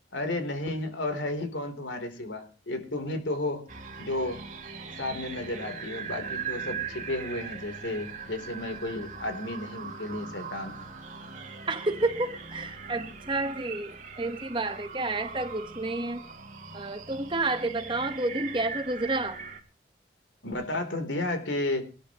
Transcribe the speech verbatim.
अरे नहीं, और है ही कौन तुम्हारे सिवा। एक तुम ही तो हो जो सामने नजर आती हो, बाकी तो सब छिपे हुए हैं, जैसे जैसे मैं कोई आदमी नहीं उनके लिए शैतान हूँ। अच्छा जी, ऐसी बात है क्या? ऐसा कुछ नहीं है। अ, तुम कहाँ थे बताओ, दो दिन कैसे गुजरा? बता तो दिया कि